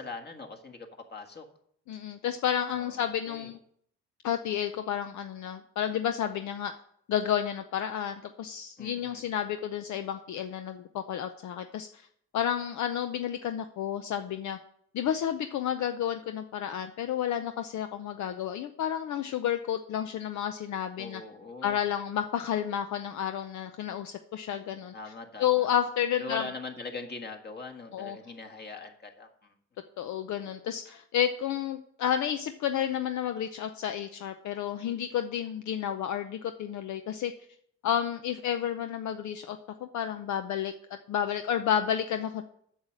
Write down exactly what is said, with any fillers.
kasalanan 'no, kasi hindi ka makapasok. Mm, ta's parang ang sabi nung, Okey. ah, T L ko parang ano na, parang 'di ba sabi niya nga gagawan niya ng paraan tapos yun yung Mm. sinabi ko dun sa ibang T L na nagko-call out sa'kin ta's parang ano binalikan ako sabi niya, "'Di ba sabi ko nga gagawan ko ng paraan pero wala na kasi akong magagawa." Yung parang nang-sugarcoat lang siya ng mga sinabi na Oo. para lang mapakalma ako ng araw na kinausap ko siya gano'n. Tama, So, tama. after nun Pero parang wala naman talagang ginagawa 'no, Oo. talagang hinahayaan ka lang, mm. Totoo, gano'n. Ta's, eh, kung, ah, naisip ko na rin naman na mag-reach out sa H R pero hindi ko din ginawa or 'di ko tinuloy kasi, um, if ever man na mag-reach out ako parang babalik at babalik or babalikan ako